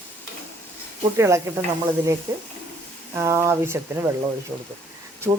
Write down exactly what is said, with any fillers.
കൂട്ടി ഇളക്കിയിട്ട് നമ്മളിതിലേക്ക് ആവശ്യത്തിന് വെള്ളം ഒഴിച്ച് കൊടുക്കും.